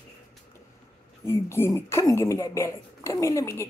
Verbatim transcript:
You give me, come and give me that belly. Come here, let me get